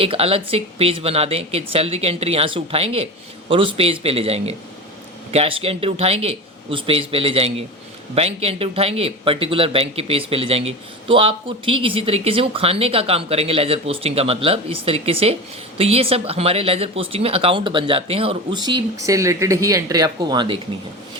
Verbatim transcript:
एक अलग से पेज बना दें कि सैलरी की एंट्री यहाँ से उठाएंगे और उस पेज पे ले जाएंगे, कैश की एंट्री उठाएंगे उस पेज पे ले जाएंगे, बैंक की एंट्री उठाएंगे पर्टिकुलर बैंक के पेज पे ले जाएंगे। तो आपको ठीक इसी तरीके से वो खाने का काम करेंगे लेजर पोस्टिंग का मतलब इस तरीके से। तो ये सब हमारे लेजर पोस्टिंग में अकाउंट बन जाते हैं और उसी से रिलेटेड ही एंट्री आपको वहाँ देखनी है।